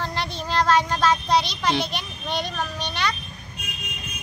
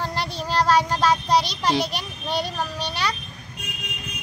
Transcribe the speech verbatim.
उन्होंने धीमी आवाज में बात करी, पर लेकिन मेरी मम्मी ने